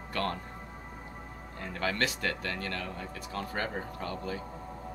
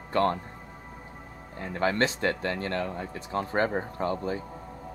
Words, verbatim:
gone. And if I missed it, then, you know, it's gone forever, probably.